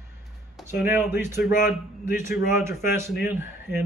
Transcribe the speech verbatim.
So now these two rod these two rods are fastened in, and